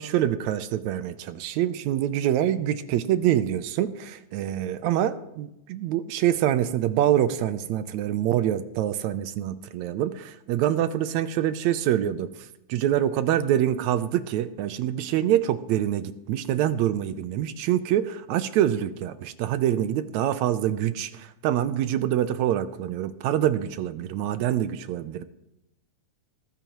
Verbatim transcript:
şöyle bir karşılık vermeye çalışayım. Şimdi cüceler güç peşinde değil diyorsun. Ee, ama bu şey sahnesinde de Balrog sahnesini hatırlayalım. Moria Dağı sahnesini hatırlayalım. Ee, Gandalf orada sanki şöyle bir şey söylüyordu. Cüceler o kadar derin kazdı ki yani şimdi bir şey niye çok derine gitmiş? Neden durmayı bilmemiş? Çünkü açgözlülük yapmış. Daha derine gidip daha fazla güç. Tamam, gücü burada metafor olarak kullanıyorum. Para da bir güç olabilir. Maden de güç olabilir.